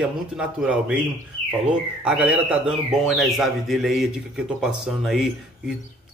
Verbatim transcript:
é muito natural mesmo, falou? A galera tá dando bom aí nas aves dele aí, a dica que eu tô passando aí, e